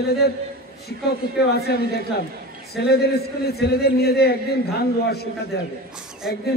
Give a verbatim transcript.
ছেলেদের শিক্ষক কুপেও আছে, আমি দেখলাম ছেলেদের স্কুলে ছেলেদের নিয়ে যে একদিন ধান রোয়া শেখাতে হবে, একদিন